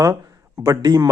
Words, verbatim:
ਵੱਡੀ